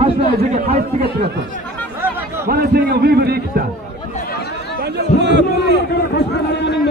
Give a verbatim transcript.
하시나요? 저기 하이스 티켓 같은. 만화생이 위브리 있다.